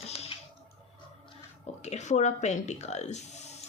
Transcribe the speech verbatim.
Okay, Four of Pentacles.